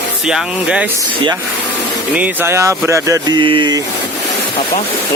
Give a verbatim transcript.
siang guys ya. Ini saya berada di apa?